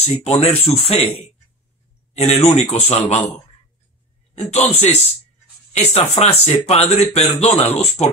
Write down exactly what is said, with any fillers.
y poner su fe en el único Salvador. Entonces, esta frase, Padre, perdónalos porque